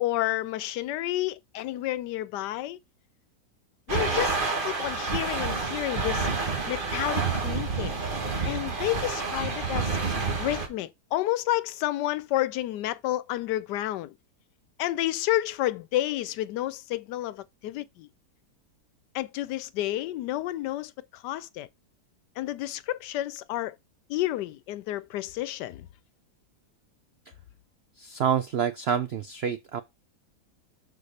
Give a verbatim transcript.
or machinery anywhere nearby, they just keep on hearing and hearing this metallic clinking. And they describe it as rhythmic, almost like someone forging metal underground. And they search for days with no signal of activity. And to this day, no one knows what caused it. And the descriptions are eerie in their precision. Sounds like something straight up